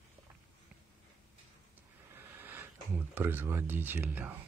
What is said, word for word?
Вот производитель